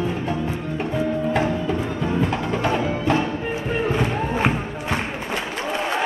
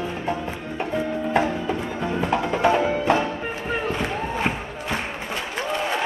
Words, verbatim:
(no speech)